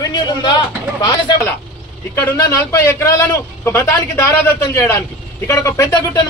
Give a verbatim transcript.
ఇక్కడ ఉన్న నలభై ఎకరాలను ఒక మతానికి దారాదత్తం చేయడానికి ఇక్కడ ఒక పెద్ద గుట్టను